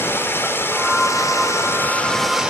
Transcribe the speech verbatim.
(no speech)